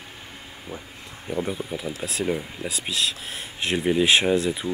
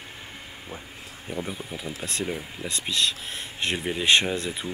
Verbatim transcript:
Ouais. Et Roberto qui est en train de passer le l'aspi. J'ai levé les chaises et tout.